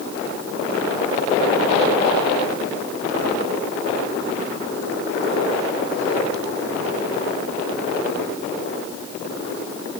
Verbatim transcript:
(no speech)